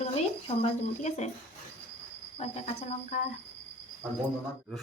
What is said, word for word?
আমি সোমবার জন্য, ঠিক আছে? কয়েকটা কাঁচা লঙ্কা